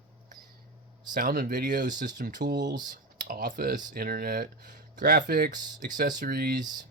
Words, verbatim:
Sound and video system tools, office, internet, graphics, accessories,